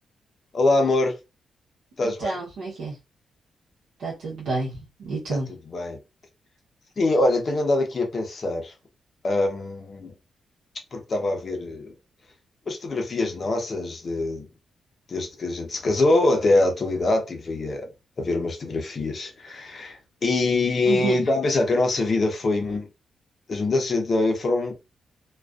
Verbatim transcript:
Olá, amor, estás bem? Então, como é que é? Está tudo bem. E Está tu? tudo bem. Sim, olha, tenho andado aqui a pensar, hum, porque estava a ver as fotografias nossas de- desde que a gente se casou até à atualidade, estive aí a, a ver umas fotografias. E Uhum. estava a pensar que a nossa vida foi, as mudanças também foram